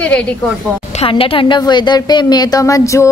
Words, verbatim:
Ready করব। ঠান্ডা ঠান্ডা ওয়েদার পেয়ে মেয়ে তো আমার জোর